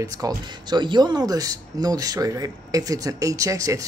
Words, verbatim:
it's called. So you'll know this know the story, right? If it's an H X, it's